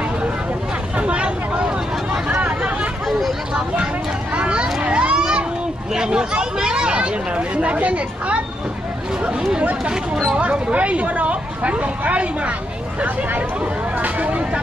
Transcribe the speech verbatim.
Ôi, chua rốt. Ôi, chua rốt. Phải con cái mà.